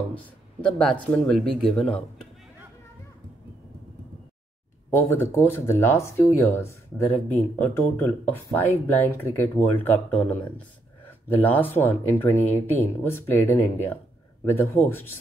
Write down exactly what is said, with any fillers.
the batsman will be given out. Over the course of the last few years, there have been a total of five Blind Cricket World Cup tournaments. The last one in twenty eighteen was played in India, where the hosts